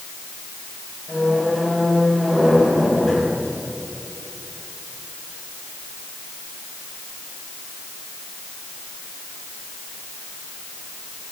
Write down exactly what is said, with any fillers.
(no speech)